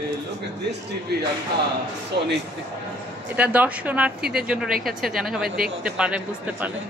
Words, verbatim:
এটা দর্শনার্থীদের জন্য রেখেছে যেন সবাই দেখতে পারে, বুঝতে পারে।